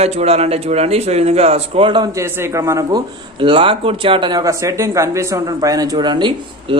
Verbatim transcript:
చూడాలంటే చూడండి. సో ఈ విధంగా స్క్రోల్ డౌన్ చేస్తే ఇక్కడ మనకు లాక్వుడ్ చాట్ అనే ఒక సెట్టింగ్ కనిపిస్తూ ఉంటుంది పైన చూడండి.